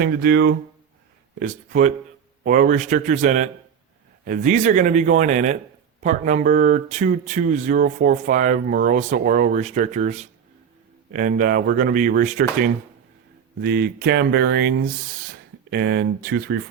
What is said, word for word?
thing to do is put oil restrictors in it. And these are going to be going in it. Part number two two zero four five Morosa oil restrictors. And uh, we're going to be restricting the cam bearings and two three four